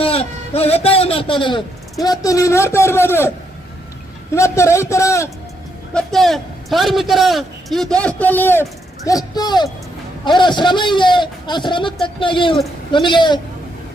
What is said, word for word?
ನಾವು ಒತ್ತಾಯ ಮಾಡ್ತಾ ಇದ್ದೇವೆ. ಇವತ್ತು ನೀವು ನೋಡ್ತಾ ಇರ್ಬೋದು, ಇವತ್ತು ರೈತರ ಮತ್ತೆ ಕಾರ್ಮಿಕರ ಈ ದೇಶದಲ್ಲಿ ಎಷ್ಟು ಅವರ ಶ್ರಮ ಇದೆ, ಆ ಶ್ರಮಕ್ಕೆ ತಕ್ಕನಾಗಿ ನಮಗೆ